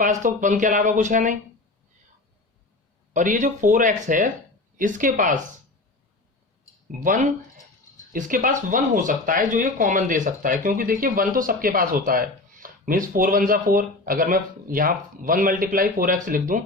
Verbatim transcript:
पास तो वन के अलावा कुछ है नहीं, और ये जो फोर एक्स है इसके पास वन इसके पास वन हो सकता है जो ये कॉमन दे सकता है, क्योंकि देखिए वन तो सबके पास होता है, मीन्स फोर वन जा फोर, अगर मैं यहाँ वन मल्टीप्लाई फोर एक्स लिख दूं